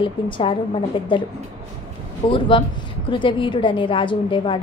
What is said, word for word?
కల్పించారు మన పెద్దలు. పూర్వం కృతవీరుడనే రాజు ఉండేవాడు.